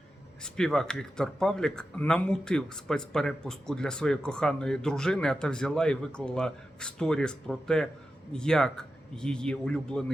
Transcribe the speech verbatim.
Співак Віктор Павлік намутив спецперепустку для своєї коханої дружини, а та взяла і виклала в сторіс про те, як її улюблений